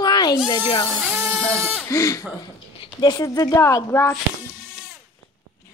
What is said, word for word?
flying the drone. This is the dog, Rocky.